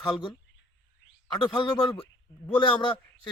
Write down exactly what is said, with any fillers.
ফাল্গুন আটই ফাল্গুন বলে আমরা সেই